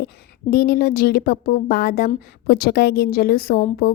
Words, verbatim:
దీనిలో జీడిపప్పు, బాదం, పుచ్చకాయ గింజలు, సోంపు,